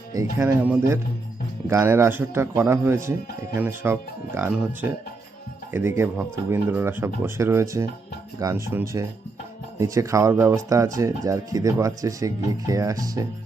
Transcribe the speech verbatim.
এইখানে আমাদের গানের আসরটা করা হয়েছে। এখানে সব গান হচ্ছে, এদিকে ভক্তবৃন্দরা সব বসে রয়েছে, গান শুনছে। নিচে খাওয়ার ব্যবস্থা আছে, যার খিদে পাচ্ছে সে গিয়ে খেয়ে আসছে।